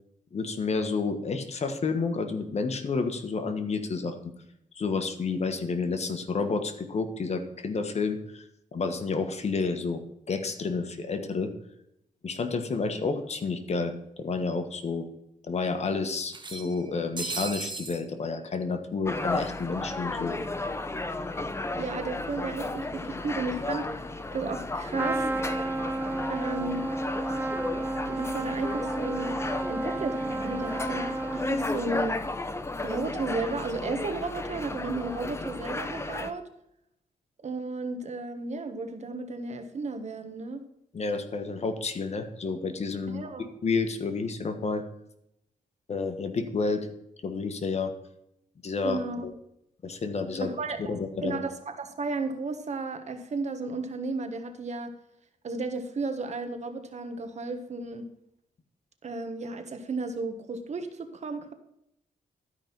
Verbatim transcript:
Willst du mehr so Echtverfilmung, also mit Menschen, oder willst du so animierte Sachen? Sowas wie, weiß nicht, wir haben ja letztens Robots geguckt, dieser Kinderfilm, aber da sind ja auch viele so Gags drin für Ältere. Ich fand den Film eigentlich auch ziemlich geil. Da waren ja auch so, da war ja alles so äh, mechanisch, die Welt, da war ja keine Natur, keine echten Menschen und so. Ja, der Film war richtig gut und ich fand das auch krass, dass sie da einfach so entwickelt haben. Also so ein Roboter selber, also er ist ein Roboter, hat auch immer einen Roboter selber gebaut und ähm, ja, wollte damit dann ja Erfinder werden, ne? Ja, das war ja sein Hauptziel, ne? So bei diesem Ja. Big Wheels, oder wie hieß der nochmal? Äh, ja, Big World, ich glaube, so hieß er ja. Dieser Genau. Erfinder, dieser Das war, ja- das, Roboter. genau, das war, das war ja ein großer Erfinder, so ein Unternehmer, der hatte ja, also der hat ja früher so allen Robotern geholfen, ähm, ja, als Erfinder so groß durchzukommen,